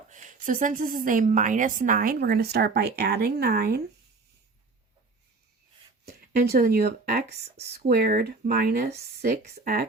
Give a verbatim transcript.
So since this is a minus nine, we're going to start by adding nine. And so then you have x squared minus six x